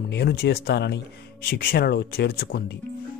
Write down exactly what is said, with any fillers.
నేను చేస్తానని శిక్షణలో చేర్చుకుంది.